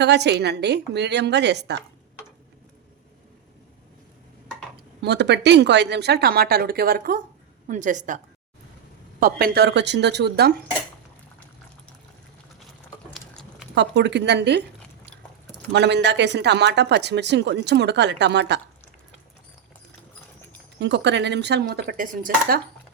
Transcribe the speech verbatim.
చక్కగా చేయనండి, మీడియంగా చేస్తా. మూత పెట్టి ఇంకో ఐదు నిమిషాలు టమాటాలు ఉడికే వరకు ఉంచేస్తా. పప్పు ఎంతవరకు వచ్చిందో చూద్దాం. పప్పు ఉడికిందండి. మనం ఇందాక వేసిన టమాటా పచ్చిమిర్చి ఇంకొంచెం ఉడకాలి. టమాటా ఇంకొక రెండు నిమిషాలు మూత పెట్టేసి ఉంచేస్తా.